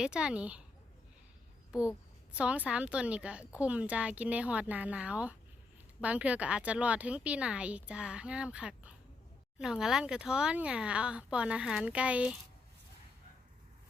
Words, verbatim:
เด้จ้านี่ปลูกสองสามต้นนี่ก็คุ้มจ้ากินในหอดหนาหนาวบางเทือก็อาจจะรอดถึงปีหน้าอีกจ้างามคักน้องอลันกระท้อนหญ้าเอาป้อนอาหารไก่